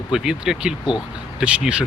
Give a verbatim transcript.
повітря кількох, точніше